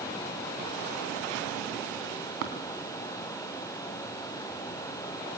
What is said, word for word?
(no speech)